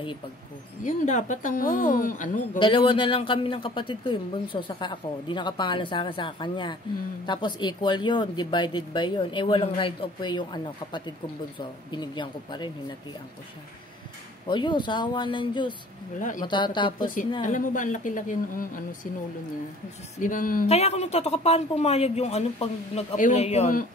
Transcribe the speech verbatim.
hipag ko. Yun dapat ang oh, ano gawin. Dalawa na lang kami ng kapatid ko, yung bunso saka ako. Di nakapangalan sa akin sa kanya. Mm. Tapos equal yun, divided by yun. Eh walang mm. right of way yung ano kapatid kong bunso. Binigyan ko pa rin, hinatian ko siya. O yun, sa awa ng Diyos. Wala, matatapos ko, na. Alam mo ba, ang laki-laki ng ano, sinulo niya. Di bang... Kaya ako nagtataka, paano pumayag yung ano pag nag-apply yun?